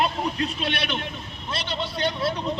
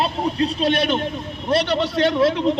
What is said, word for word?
చూసుకోలేడు. రోగం వస్తే రోగము